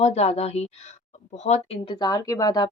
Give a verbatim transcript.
बहुत ज़्यादा ही बहुत इंतज़ार के बाद आप